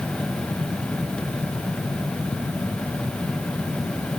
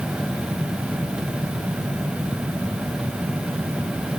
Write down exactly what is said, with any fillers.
(no speech)